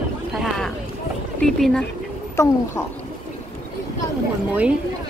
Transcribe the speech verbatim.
睇下呢邊咧，東河妹妹